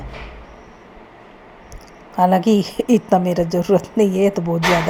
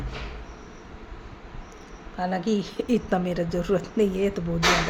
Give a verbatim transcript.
हालांकि इतना मेरा ज़रूरत नहीं है, तो बहुत ज़्यादा